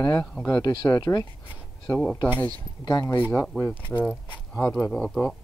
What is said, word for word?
Here I'm going to do surgery, so what I've done is gang these up with the hardware that I've got.